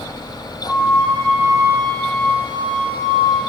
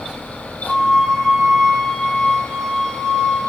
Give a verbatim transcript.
(no speech)